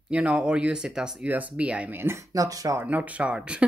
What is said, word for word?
you know, or use it as U S B, I mean, not shard, not charge.